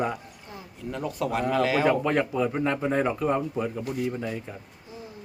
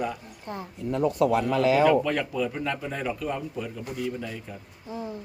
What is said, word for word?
เห็นนรกสวรรค์มาแล้วบ่อยากบ่อยากเปิดเป็นนายเป็นนายดอกคือว่ามันเปิดกับบ่ดีเป็นนายกัน